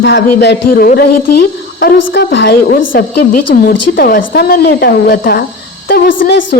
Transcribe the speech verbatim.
भाभी बैठी रो रही थी और उसका भाई उन सबके बीच मूर्छित अवस्था में लेटा हुआ था। तब उसने